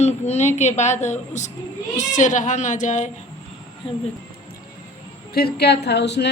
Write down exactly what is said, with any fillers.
ने के बाद उस उससे रहा ना जाए। फिर क्या था, उसने